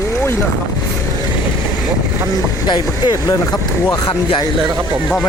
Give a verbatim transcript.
โอ้ยนะครับรถคันใหญ่บักเอฟเลยนะครับทัวร์คันใหญ่เลยนะครับผมพ่อแม่